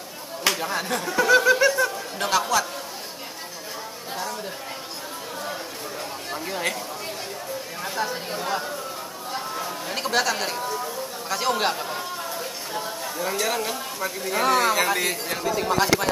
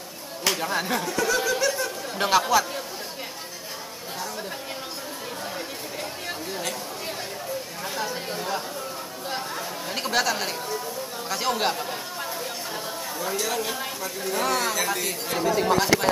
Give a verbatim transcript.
Oh jangan. Udah nggak kuat. Sekarang udah. Panggil ya. Yang atas, yang bawah. Nah, ini keberatan kali. Makasih oh enggak. Jarang-jarang kan pakai begini yang di yang di makasih banyak.